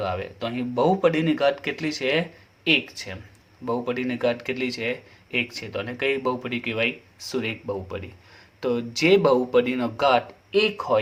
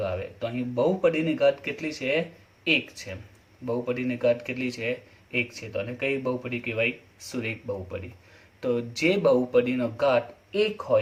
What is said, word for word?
આવે તો અહીં બહુપદીની ઘાત કેટલી છે? એક છે. બહુપદીની ઘાત કેટલી છે? એક છે. તો આને કઈ બહુપદી કહેવાય? સુરેખ બહુપદી. તો જે બહુપદીનો ઘાત એક હોય